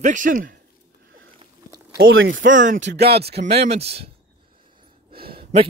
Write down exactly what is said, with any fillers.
Conviction, holding firm to God's commandments, making